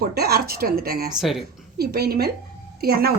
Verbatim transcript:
போட்டு அரைச்சிட்டு வந்துட்டேங்க. சரி, இப்போ இனிமேல் எண்ணெய்